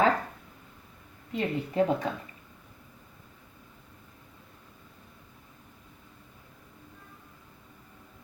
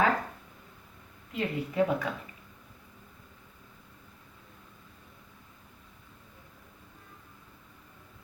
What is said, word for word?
birlikte bakalım.